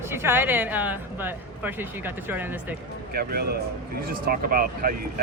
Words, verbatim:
She tried, and uh, but fortunately she got the short end of the stick. Gabriella, can you just talk about how you